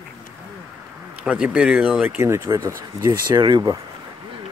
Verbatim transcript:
А теперь ее надо кинуть в этот, где вся рыба.